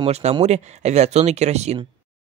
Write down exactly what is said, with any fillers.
Может, на море авиационный керосин.